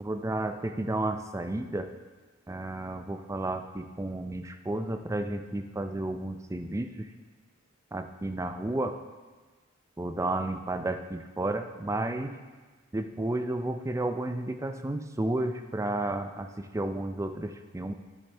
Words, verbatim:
Vou dar, ter que dar uma saída. Uh, vou falar aqui com minha esposa para a gente fazer alguns serviços aqui na rua. Vou dar uma limpada aqui fora, mas depois eu vou querer algumas indicações suas para assistir alguns outros filmes